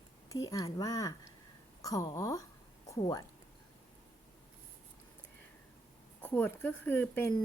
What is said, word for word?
ที่อ่านว่าขอขวดขวดก็คือเป็น